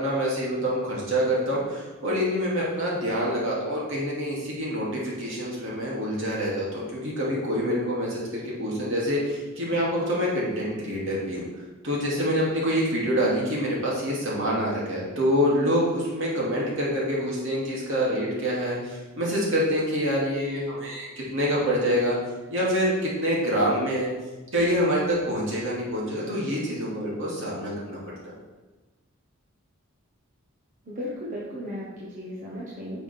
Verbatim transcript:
ना मैं सही बताऊँ खर्चा करता हूँ और इन्हीं में मैं अपना ध्यान लगाता हूँ और कहीं न कहीं इसी की नोटिफ़िकेशंस में मैं उलझा रह जाता हूँ क्योंकि कभी कोई मेरे को मैसेज करके पूछता है जैसे कि मैं आपको बताऊँ मैं कंटेंट क्रिएटर भी हूँ। तो जैसे मैंने अपनी कोई एक वीडियो डाली कि मेरे पास ये सामान आ रखा है, तो लोग उसमें कमेंट कर कर के पूछते हैं कि इसका रेट क्या है? मैसेज करते हैं कि यार ये हमें कितने का पड़ जाएगा? या फिर कितने ग्राम में है? क्या ये हमारे तक पहुँचेगा, नहीं पहुँचेगा? तो ये चीज़ों का मेरे को सामना करना पड़ता है। बिल्कुल, बिल्कुल, मैं आपकी चीज़ें समझ गई हूँ।